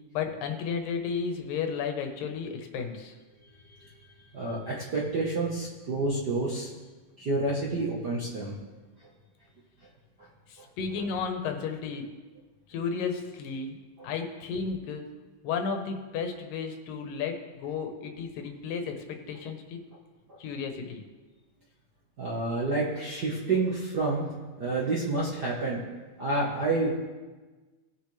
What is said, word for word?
But uncreativity is where life actually expands. Uh, expectations close doors, curiosity opens them. Speaking on consulting, curiously, I think one of the best ways to let go it is replace expectations with curiosity. Uh, like shifting from uh, this must happen. I, I